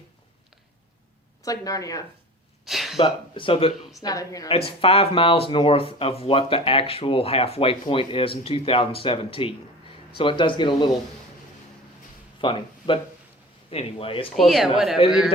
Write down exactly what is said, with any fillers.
It's like Narnia. But so the it's, not here it's five miles north of what the actual halfway point is in two thousand seventeen. So it does get a little funny. But anyway, it's close yeah, enough. Yeah, whatever. It, it